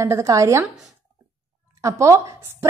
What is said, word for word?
വേണ്ടത് കാര്യം. അപ്പോൾ